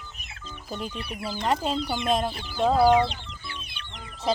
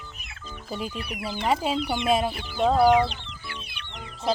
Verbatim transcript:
Tuloy titignan natin kung merong itlog.